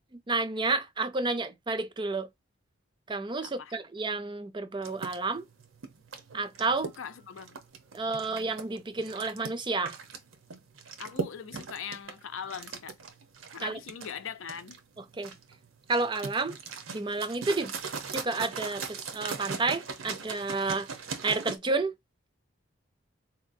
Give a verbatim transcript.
Nanya, aku nanya balik dulu. Kamu Apa? suka yang berbau alam atau suka, suka banget. Uh, yang dibikin oleh manusia? Aku lebih suka yang ke alam sih, Kak. Kalau di sini nggak ada kan? Oke. Okay. Kalau alam di Malang itu juga ada uh, pantai, ada air terjun.